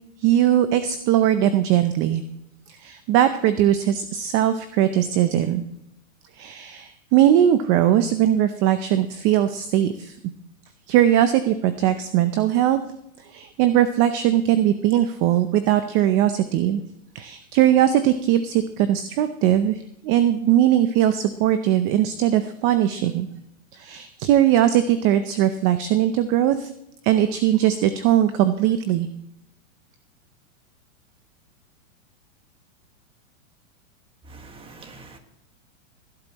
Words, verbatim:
You explore them gently. That reduces self criticism. Meaning grows when reflection feels safe. Curiosity protects mental health, and reflection can be painful without curiosity. Curiosity keeps it constructive, and meaning feels supportive instead of punishing. Curiosity turns reflection into growth, and it changes the tone completely.